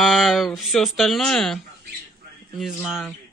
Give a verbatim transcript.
А все остальное, не знаю.